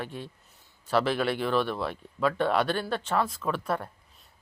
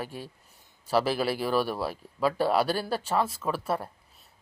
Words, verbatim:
ಸಭೆಗಳಿಗೆ ವಿರೋಧವಾಗಿ. ಬಟ್ ಅದರಿಂದ ಚಾನ್ಸ್ ಕೊಡ್ತಾರೆ.